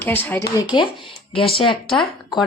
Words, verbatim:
gas হাইটে রেখে গ্যাসে একটা